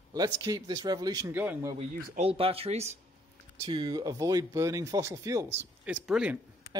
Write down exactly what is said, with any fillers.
Let's keep this revolution going where we use old batteries to avoid burning fossil fuels. It's brilliant.